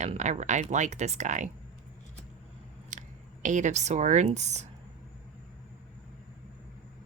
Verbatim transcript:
I, I like this guy. Eight of Swords.